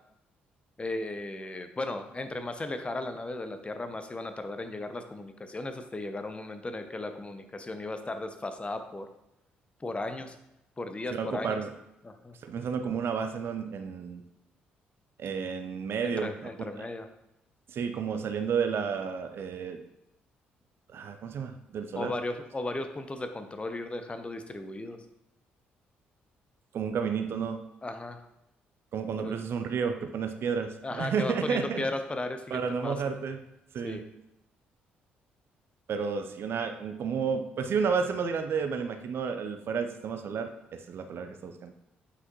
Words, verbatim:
Eh, bueno, entre más se alejara la nave de la Tierra, más iban a tardar en llegar las comunicaciones, hasta llegar a un momento en el que la comunicación iba a estar desfasada por, por años, por Se días, va a por años. ocupar. Ajá. Estoy pensando como una base, ¿no? En, en, en medio. Entre, entre medio. Sí, como saliendo de la... eh, ah, ¿cómo se llama? Del O solar. varios, o varios puntos de control ir dejando distribuidos. Como un caminito, ¿no? Ajá. Como cuando cruzas un río que pones piedras. Ajá, que vas poniendo piedras para dar el Para siguiente no paso. mojarte. Sí. Sí. Pero si una, como, pues sí, una base más grande, me lo imagino, el- fuera del sistema solar, esa es la palabra que está buscando.